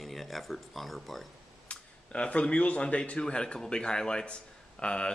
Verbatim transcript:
Any effort on her part. Uh, for the mules on day two, had a couple big highlights. Uh,